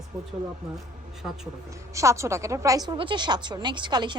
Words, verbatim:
হচ্ছে আপনার সাতশো টাকা। সাতশো টাকা, এটার প্রাইস পড়বে হচ্ছে সাতশো। Next collection